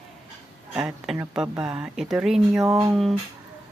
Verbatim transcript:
At ano pa ba? Ito rin yung